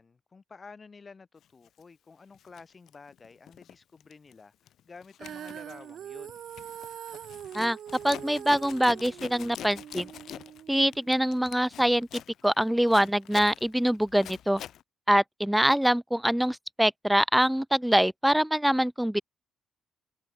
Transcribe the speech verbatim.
kung paano nila natutukoy kung anong klaseng bagay ang nadiskubre nila gamit ang mga larawang yun. Ah, kapag may bagong bagay silang napansin, tinitignan ng mga sayentipiko ang liwanag na ibinubuga nito at inaalam kung anong spektra ang taglay para malaman kung